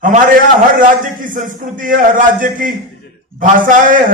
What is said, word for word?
हमारे यहाँ हर राज्य की संस्कृति है, हर राज्य की भाषा है।